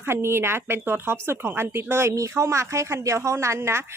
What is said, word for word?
คันนี้นะเป็นตัวท็อปสุดของอันติดเลยมีเข้ามาแค่คันเดียวเท่านั้นนะ